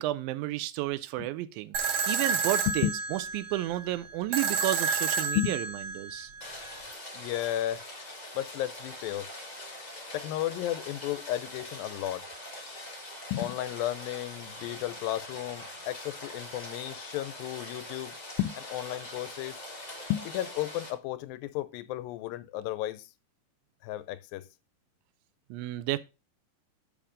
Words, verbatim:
become memory storage for everything. Even birthdays, most people know them only because of social media reminders. Yeah, but let's be fair. Technology has improved education a lot. Online learning, digital classroom, access to information through YouTube and online courses. It has opened opportunity for people who wouldn't otherwise have access. Mm, they